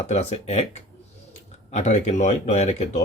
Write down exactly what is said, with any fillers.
হাতের আছে এক, আট আর একে নয়, নয় আর একে দশ।